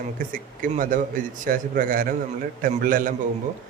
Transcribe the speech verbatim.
നമുക്ക് സിഖ് മതവിശ്വാസ പ്രകാരം നമ്മൾ ടെമ്പിളിലെല്ലാം പോകുമ്പോൾ